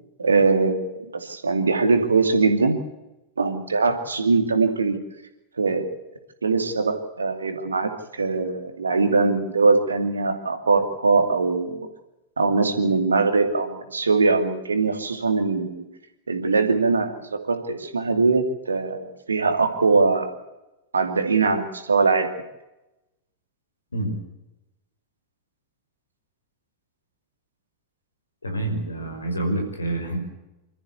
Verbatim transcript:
آه، بس يعني دي حاجة كويسة جدا ممتعة، خصوصا أنت ممكن في خلال السبق آه، يبقى معاك آه، لعيبة من دول تانية أفارقة أو أو ناس من المغرب أو من أثيوبيا أو من كينيا، خصوصا إن البلاد اللي أنا ذكرت اسمها ديت آه، فيها أقوى عدائين على مستوى العالم. مم. تمام، آه، عايز اقول لك آه،